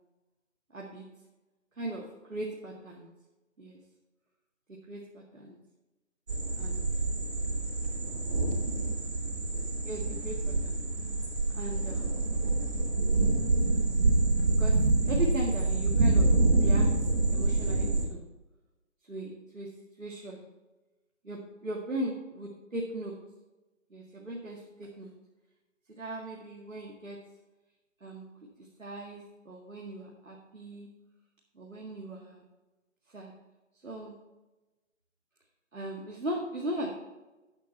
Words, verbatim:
habits kind of create patterns. Yes, they create patterns. And yes, they create patterns. And uh, because every time that you kind of react emotionally to to a, to a situation, your your brain would take note. Yes, your brain tends to take note. See that maybe when you get um, criticized, or when you are happy, or when you are sad. So um, it's not it's not like